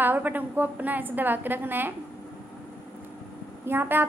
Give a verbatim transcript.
Power button को अपना ऐसे दबा के रखना है। यहाँ पे आप